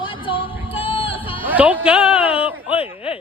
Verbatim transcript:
โจ๊กเกอร์ค่ะโจ๊กเกอร์เฮ้ย